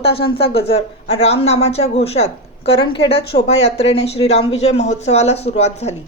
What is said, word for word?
ताशांचा गजर आणि रामनामाच्या घोषात करणखेड्यात शोभायात्रेने श्रीराम विजय महोत्सवाला सुरुवात झाली।